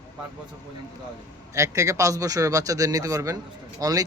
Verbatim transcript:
পাঁচ বছর পর্যন্ত দেওয়া যাবে। এক থেকে পাঁচ বছরের বাচ্চাদের নিতে পারবেন অনলি